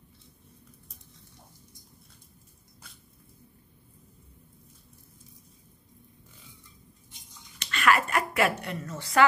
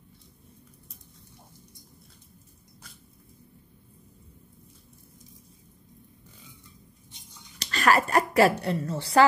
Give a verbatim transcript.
هأتأكد إنه صار